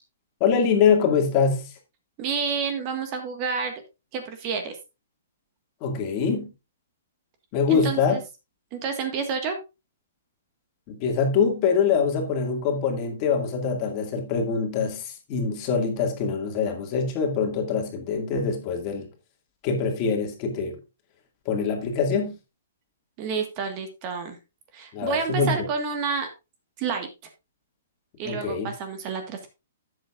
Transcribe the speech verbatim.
Hola Lina, ¿cómo estás? Bien, vamos a jugar. ¿Qué prefieres? Ok, me gusta. Entonces, entonces empiezo yo. Empieza tú, pero le vamos a poner un componente. Vamos a tratar de hacer preguntas insólitas que no nos hayamos hecho, de pronto trascendentes después del que prefieres que te pone la aplicación. Listo, listo. A Voy a ver si empezar funciona. con una light y Ok, luego pasamos a la otra.